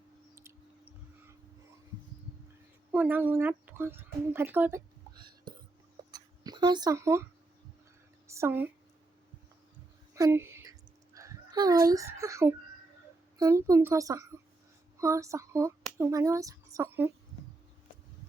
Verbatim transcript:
วันนั้นนัดพัดก็ห้าสองสองพันห้าร้อยห้าหกนั้นคุณพอสองพอสองหนึ่งพันร้อยสอง